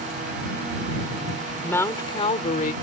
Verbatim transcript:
Mount Calvary